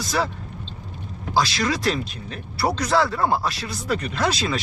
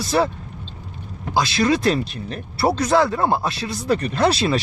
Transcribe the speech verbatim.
aşırı temkinli. Çok güzeldir ama aşırısı da kötü. Her şeyin aşırısı